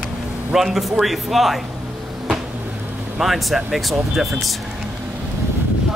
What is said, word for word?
Run before you fly. Mindset makes all the difference.